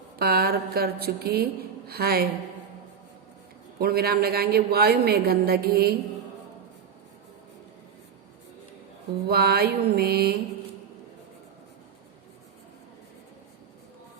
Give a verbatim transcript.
पार कर चुकी है। पूर्ण विराम लगाएंगे। वायु में गंदगी, वायु में